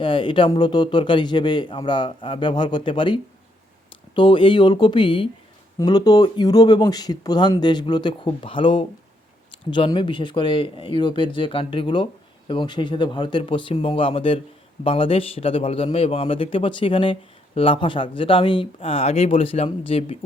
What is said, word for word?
এটা মূলত তরকারি হিসেবে আমরা ব্যবহার করতে পারি। তো এই ওলকপি মূলত ইউরোপ এবং শীতপ্রধান দেশগুলোতে খুব ভালো জন্মে, বিশেষ করে ইউরোপের যে কান্ট্রিগুলো এবং সেই সাথে ভারতের পশ্চিমবঙ্গ, আমাদের বাংলাদেশ, সেটাতে ভালো জন্মে। এবং আমরা দেখতে পাচ্ছি এখানে লাফা শাক, যেটা আমি আগেই বলেছিলাম যে